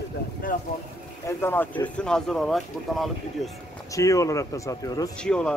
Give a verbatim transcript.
Telefon evden açıyorsun, hazır olarak buradan alıp gidiyorsun. Çiğ olarak da satıyoruz. Çiğ olarak.